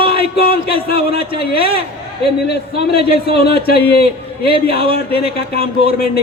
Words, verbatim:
icon कैसा होना चाहिए, ये नीले साम्राज्य जैसा होना चाहिए, ये भी अवार्ड देने का काम गवर्नमेंट ने